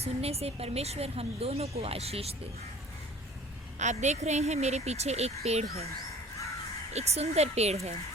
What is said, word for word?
सुनने से परमेश्वर हम दोनों को आशीष दे। आप देख रहे हैं मेरे पीछे एक पेड़ है, एक सुंदर पेड़ है।